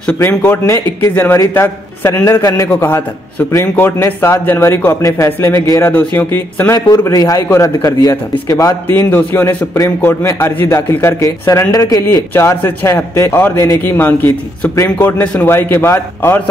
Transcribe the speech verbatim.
Supreme court ने इक्कीस जनवरी तक सरेंडर करने को कहा था। सुप्रीम कोर्ट ने सात जनवरी को अपने फैसले में ग्यारह दोषियों की समय पूर्व रिहाई को रद्द कर दिया था। इसके बाद तीन दोषियों ने सुप्रीम कोर्ट में अर्जी दाखिल करके सरेंडर के लिए चार से छह हफ्ते और देने की मांग की थी। सुप्रीम कोर्ट ने सुनवाई के बाद और